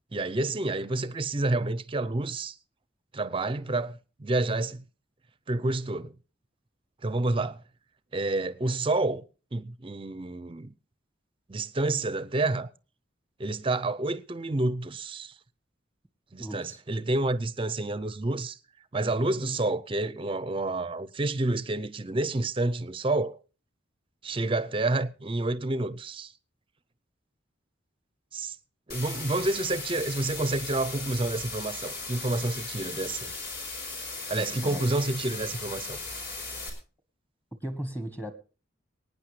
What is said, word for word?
E aí, assim, aí você precisa realmente que a luz trabalhe para viajar esse percurso todo. Então vamos lá. É, o Sol, em, em distância da Terra, ele está a oito minutos de distância. Ele tem uma distância em anos-luz, mas a luz do Sol, que é uma, uma, um feixe de luz que é emitido neste instante no Sol, chega à Terra em oito minutos. Vamos ver se você, tira, se você consegue tirar uma conclusão dessa informação. Que informação você tira dessa? Aliás, que conclusão você tira dessa informação? O que eu consigo tirar